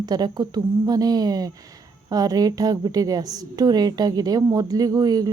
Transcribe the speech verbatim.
ತರಕ್ಕೂ ತುಂಬಾ ರೇಟ್ ಆಗಿಬಿಟ್ಟಿದೆ, ಅಷ್ಟು ರೇಟ್ ಆಗಿದೆ. ಮೊದಲಿಗೂ ಈಗಲೂ